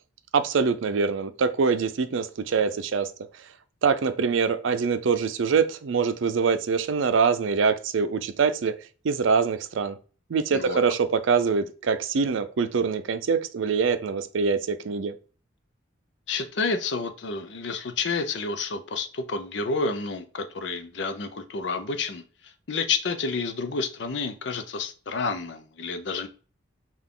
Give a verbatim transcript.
Абсолютно верно. Вот такое действительно случается часто. Так, например, один и тот же сюжет может вызывать совершенно разные реакции у читателя из разных стран. Ведь это Вот хорошо как. показывает, как сильно культурный контекст влияет на восприятие книги. Считается вот, э, или случается ли вот, что поступок героя, ну, который для одной культуры обычен, для читателей из другой страны кажется странным или даже